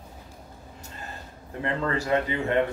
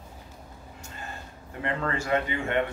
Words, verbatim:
The memories I do have